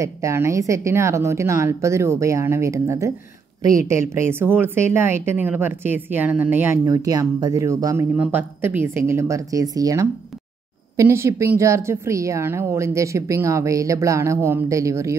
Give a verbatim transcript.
സെറ്റാണ്. ഈ സെറ്റിന് അറുന്നൂറ്റി നാൽപ്പത് രൂപയാണ് വരുന്നത് റീറ്റെയിൽ പ്രൈസ്. ഹോൾസെയിലായിട്ട് നിങ്ങൾ പർച്ചേസ് ചെയ്യുകയാണെന്നുണ്ടെങ്കിൽ അഞ്ഞൂറ്റി അമ്പത് രൂപ, മിനിമം പത്ത് പീസെങ്കിലും പർച്ചേസ് ചെയ്യണം. പിന്നെ ഷിപ്പിംഗ് ചാർജ് ഫ്രീ ആണ്. ഓൾ ഇന്ത്യ ഷിപ്പിംഗ് അവൈലബിൾ ആണ്, ഹോം ഡെലിവറി.